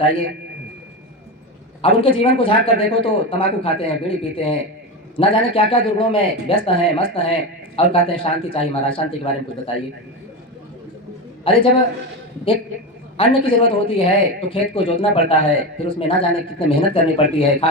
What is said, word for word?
चाहिए। अब उनके जीवन को झांक कर देखो तो तंबाकू खाते हैं, बीड़ी पीते हैं, न जाने क्या क्या दुर्गुणों में व्यस्त हैं, मस्त हैं, और कहते हैं शांति चाहिए महाराज, शांति के बारे में कुछ बताइए। अरे जब एक अन्न की जरूरत होती है तो खेत को जोतना पड़ता है, फिर उसमें ना जाने कितनी मेहनत करनी पड़ती है।